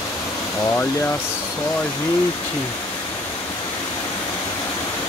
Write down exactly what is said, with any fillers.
Olha só, gente.